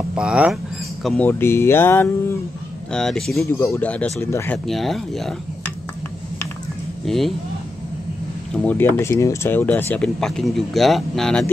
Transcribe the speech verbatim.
apa. Kemudian nah, di sini juga udah ada silinder headnya ya. Nih. Kemudian di sini saya udah siapin packing juga. Nah nanti